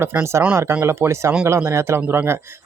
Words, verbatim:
Friends Saravana இருக்காங்கல்ல police, அவங்களும் அந்த நேரத்தில் வந்துடுவாங்க.